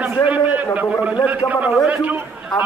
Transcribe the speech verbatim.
Seme na congratulate kama na wetu